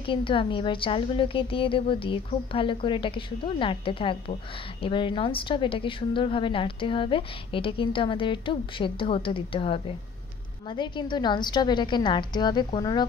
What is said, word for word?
কিন্তু আমি এবার চালগুলোকে দিয়ে দেবো, দিয়ে খুব ভালো করে এটাকে শুধু নাড়তে থাকবো। এবারে ননস্টপ এটাকে সুন্দরভাবে নাড়তে হবে, এটা কিন্তু আমাদের একটু সেদ্ধ হতে দিতে হবে। আমাদের কিন্তু ননস্টপ এটাকে নাড়তে হবে, কোনো রকম